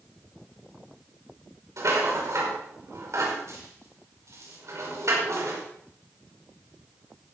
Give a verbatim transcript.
(no speech)